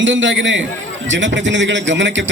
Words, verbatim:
ಒಂದೊಂದಾಗಿನೇ ಜನಪ್ರತಿನಿಧಿಗಳ ಗಮನಕ್ಕೆ